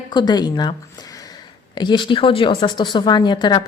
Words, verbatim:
Kodeina. Jeśli chodzi o zastosowanie terapii